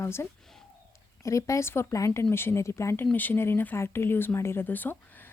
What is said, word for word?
Thousand. Repairs for plant and machinery, plant and ಮಿಷಿನರಿನ ಫ್ಯಾಕ್ಟ್ರಿಲಿ use ಮಾಡಿರೋದು. So